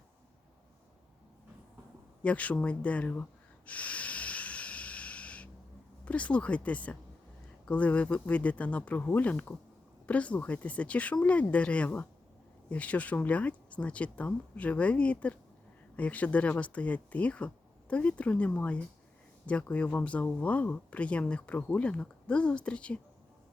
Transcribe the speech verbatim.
Як шумить дерево. Ш-ш-ш. Прислухайтеся, коли ви вийдете на прогулянку, прислухайтеся, чи шумлять дерева. Якщо шумлять, значить там живе вітер. А якщо дерева стоять тихо, то вітру немає. Дякую вам за увагу, приємних прогулянок, до зустрічі!